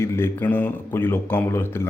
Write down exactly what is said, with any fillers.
ਲੇਕਿਨ ਕੁਝ ਲੋਕਾਂ ਵੱਲੋਂ ਇਸ 'ਤੇ